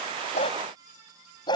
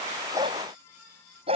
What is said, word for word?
(no speech)